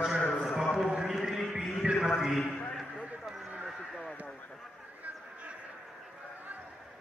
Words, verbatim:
Попов Дмитрий, Пилипин Матвей.